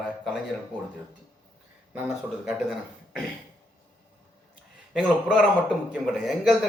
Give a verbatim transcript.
கலைஞர்களுக்கு ஒரு திருப்தி. நான் என்ன சொல்கிறது கரெக்டு தானே? எங்களுக்கு ப்ரோக்ராம் மட்டும் முக்கியம் கிடையாது. எங்கள்